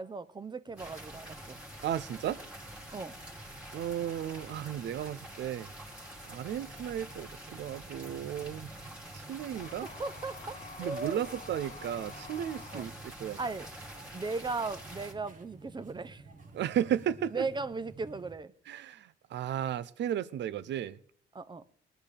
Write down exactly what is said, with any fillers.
그래서 검색해봐가지고 알았어. 아 진짜? 어. 어... 아 근데 내가 봤을 때 아르헨티나일 것 같기도 하고 칠레인가? 근데 몰랐었다니까 칠레일 수도 있을 거야. 아니 내가 내가 무식해서 그래. 내가 무식해서 그래. 아 스페인어를 쓴다 이거지? 어어.